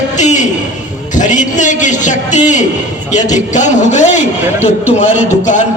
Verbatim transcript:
खरीदने की शक्ति यदि कम हो गई तो तुम्हारी दुकान